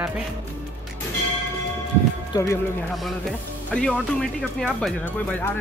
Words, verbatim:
यहाँ पे। तो अभी हम लोग यहाँ बढ़ रहे हैं और ये ऑटोमेटिक अपने आप बज रहा है, कोई बजा रहा है